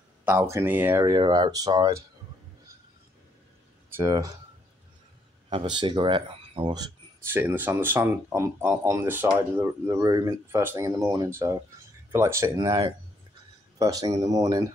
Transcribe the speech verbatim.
balcony area outside to have a cigarette or sit in the sun. The sun on on this side of the, the room in, first thing in the morning, so I feel like sitting out first thing in the morning.